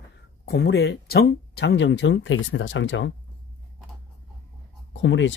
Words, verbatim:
고물의 정, 장정정 되겠습니다. 장정. 고물의